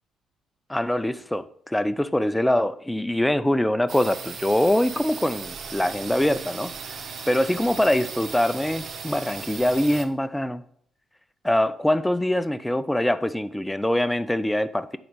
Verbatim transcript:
Ah, no, listo, claritos por ese lado. Y, y ven, Julio, una cosa, pues yo voy como con la agenda abierta, ¿no? Pero así como para disfrutarme Barranquilla bien bacano. Ah, ¿cuántos días me quedo por allá? Pues incluyendo obviamente el día del partido.